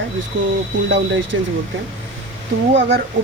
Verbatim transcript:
जिसको pull down resistance बोलते हैं। तो वो अगर